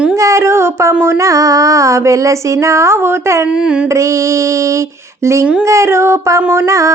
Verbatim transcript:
లింగ రూపమున వెలసినావు తండ్రి, లింగ రూపమున